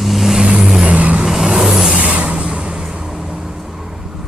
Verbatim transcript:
(no speech)